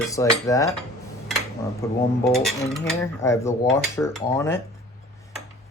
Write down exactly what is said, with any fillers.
Just like that. I'm gonna put one bolt in here. I have the washer on it.